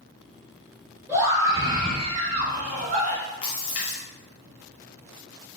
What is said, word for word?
(no speech)